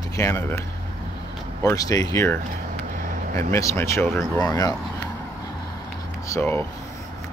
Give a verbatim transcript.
to Canada or stay here and miss my children growing up. So